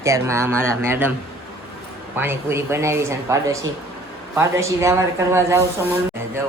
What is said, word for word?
અત્યારમાં અમારા મેડમ પાણીપુરી બનાવી છે અને પાડોશી પાડોશી વ્યવહાર કરવા જાવ છો મમ્મી? જો